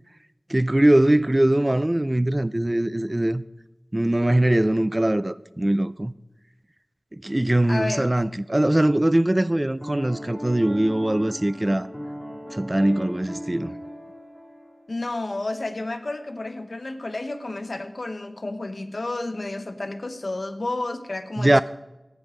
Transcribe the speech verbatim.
Qué curioso, qué curioso, mano. Es muy interesante ese, ese- ese- No, no imaginaría eso nunca, la verdad. Muy loco. Y que A me gusta ver, Blanca. Ah, o sea, ¿no, no te- nunca te jodieron con las cartas de Yu-Gi-Oh o algo así de que era satánico, algo de ese estilo? no, o sea, yo me acuerdo que, por ejemplo, en el colegio comenzaron con, con jueguitos medio satánicos todos bobos, que era como Ya,